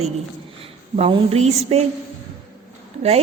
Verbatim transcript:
देगी बाउंड्रीज पे, राइट।